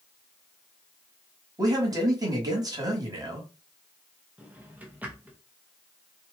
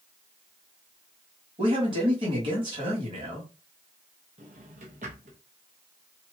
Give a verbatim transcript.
We haven't anything against her, you know.